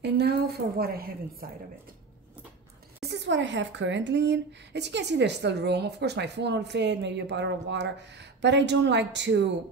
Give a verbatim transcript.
And now for what I have inside of it. This is what I have currently in. As you can see, there's still room. Of course, my phone will fit, maybe a bottle of water, but I don't like to